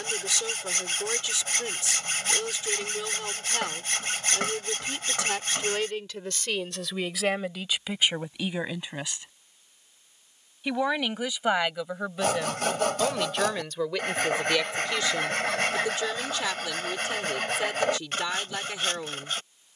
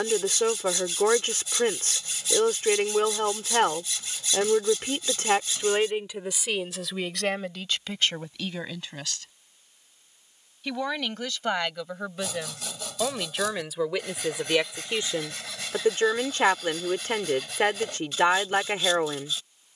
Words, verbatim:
under the sofa her gorgeous prints, illustrating Wilhelm Tell, and would repeat the text relating to the scenes as we examined each picture with eager interest. He wore an English flag over her bosom. Only Germans were witnesses of the execution, but the German chaplain who attended said that she died like a heroine.